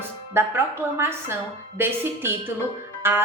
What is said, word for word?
da proclamação desse título